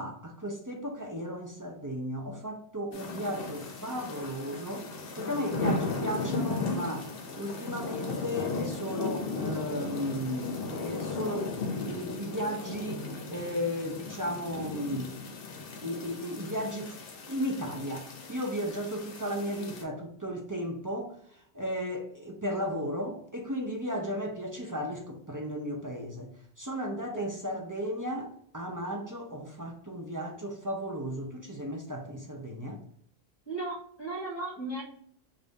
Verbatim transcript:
A quest'epoca ero in Sardegna, ho fatto un viaggio favoloso, perché a me piacciono, piacciono ma ultimamente sono, ehm, sono i, i viaggi, eh, diciamo, i, i viaggi in Italia. Io ho viaggiato tutta la mia vita, tutto il tempo, eh, per lavoro, e quindi i viaggi a me piace farli scoprendo il mio paese. Sono andata in Sardegna a maggio, ho fatto un viaggio favoloso. Tu ci sei mai stata in Sardegna? No, no, no, no, mi è